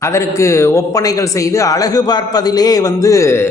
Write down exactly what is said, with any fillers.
அதற்கு ஒப்பனைகள் செய்து அழகு பார்ப்பதிலே வந்து